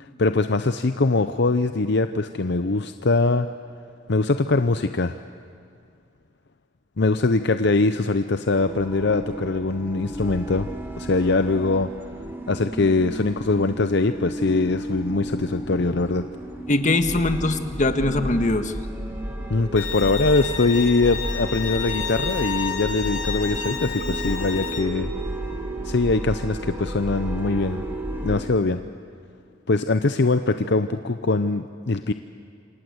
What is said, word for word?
Pero pues más así como hobbies diría pues que me gusta, me gusta tocar música. Me gusta dedicarle ahí sus horitas a aprender a tocar algún instrumento. O sea, ya luego hacer que suenen cosas bonitas de ahí, pues sí, es muy, muy satisfactorio, la verdad. ¿Y qué instrumentos ya tienes aprendidos? Mm, Pues por ahora estoy ap- aprendiendo la guitarra y ya le he dedicado varias horitas y pues sí, vaya que sí, hay canciones que pues suenan muy bien, demasiado bien. Pues antes igual practicaba un poco con el piano.